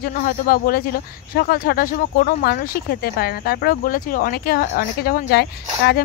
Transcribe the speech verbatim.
জন্য হয়তো বা বলেছিল সকাল ছটার সময় কোনো মানুষই খেতে পারে না। তারপরে বলেছিল অনেকে অনেকে যখন যায় কাজে